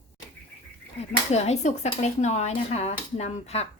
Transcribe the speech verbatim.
ผัดมะเขือให้สุกสักเล็กน้อยนะคะนำผัก